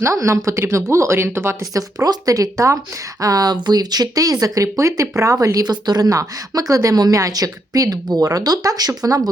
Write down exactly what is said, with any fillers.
Нам потрібно було орієнтуватися в просторі та а, вивчити і закріпити права-ліва сторона. Ми кладемо м'ячик під бороду, так, щоб вона була